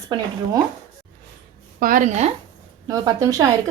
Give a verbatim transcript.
பண்ணி விட்டுருவோம். பாருங்கள், நம்ம பத்து நிமிஷம் ஆயிருக்கு.